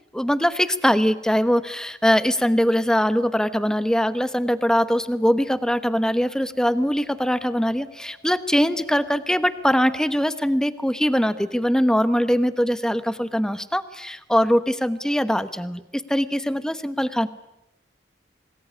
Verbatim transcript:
वो मतलब फिक्स था ये, चाहे वो अ, इस संडे को जैसा आलू का पराठा बना लिया, अगला संडे पड़ा तो उसमें गोभी का पराठा बना लिया, फिर उसके बाद मूली का पराठा बना लिया। मतलब चेंज कर कर के बट पराठे जो है संडे को ही बनाती थी, वरना नॉर्मल डे में तो जैसे हल्का-फुल्का नाश्ता और रोटी-सब्जी या दाल-चावल, इस तरीके से मतलब सिंपल खाना।